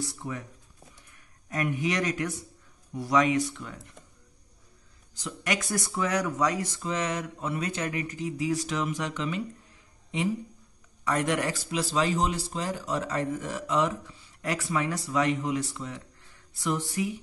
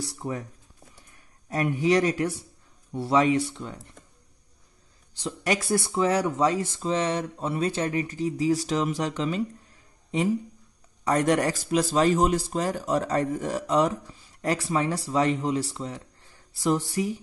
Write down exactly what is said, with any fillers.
square, and here it is y square. So x square, y square, on which identity these terms are coming? In either x plus y whole square or either or x minus y whole square. So see,